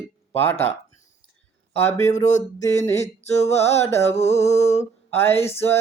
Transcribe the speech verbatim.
పాట. అభివృద్ధినిచ్చువాడవు ఐశ్వర్య